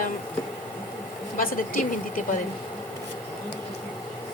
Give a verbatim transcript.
বাচ্চাদের টিফিন দিতে পারেন।